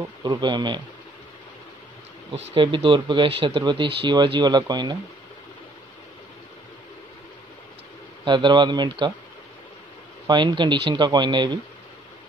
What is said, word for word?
रुपये में। उसके भी दो रुपये का छत्रपति शिवाजी वाला कॉइन है, हैदराबाद मिंट का, फाइन कंडीशन का कॉइन है ये भी।